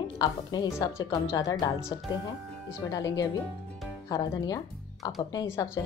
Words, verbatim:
आप अपने हिसाब से कम ज़्यादा डाल सकते हैं। इसमें डालेंगे अभी हरा धनिया, आप अपने हिसाब से